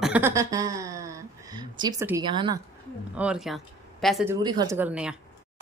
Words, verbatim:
Chips ठीक है ना, और क्या, पैसे जरूरी खर्च करने हैं।